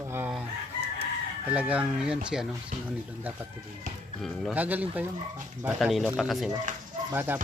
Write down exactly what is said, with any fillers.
Uh, talagang yun si ano, si Noni doon dapat din. Mm, no? Gagaling pa yun. Bata Matalino pa, si, pa kasi no? Bata